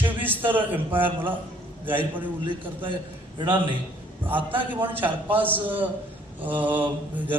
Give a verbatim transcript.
विस्तार एम्पायर मला जाहीरपणे उल्लेख करता येणार नाही. आता किमान चार पाच